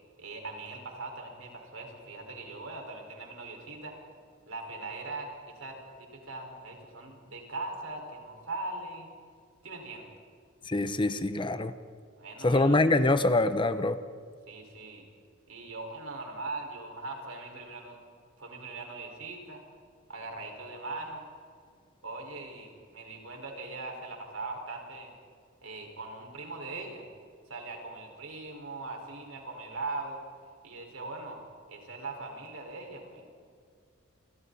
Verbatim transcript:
Eh, a mí en el pasado también me pasó eso. Fíjate que yo, bueno, también tenía mi noviecita. La pela era esa típica mujeres que son de casa, que no salen. ¿Sí me entiendes? Sí, sí, sí, claro. Esos Bueno, son los más y engañosos, la verdad, bro. sí, sí. Y yo, bueno, normal, yo, ajá, fue mi primera, fue mi primera noviecita, agarradito de mano. Oye, y me di cuenta que ella se la pasaba bastante eh, con un primo de ella. Salía con el primo, a cine, a comer helado. Y yo decía, bueno, esa es la familia de ella, pues.